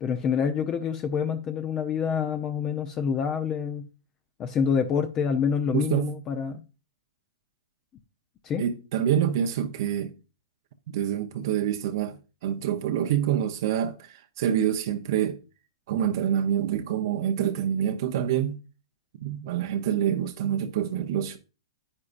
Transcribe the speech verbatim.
Pero en general yo creo que se puede mantener una vida más o menos saludable, haciendo deporte, al menos lo Justo, mínimo para... ¿Sí? eh, también lo pienso que desde un punto de vista más antropológico nos ha servido siempre como entrenamiento y como entretenimiento también. A la gente le gusta mucho pues ver los